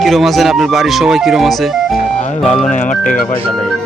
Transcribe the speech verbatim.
কিরম আছেন? আপনার বাড়ির সবাই কিরম আছে? আমি ভালো নাই, আমার টাকা পয়সা লাগে।